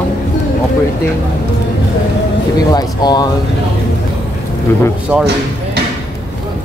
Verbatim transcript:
Operating, keeping lights on. Mm-hmm. Oh, sorry.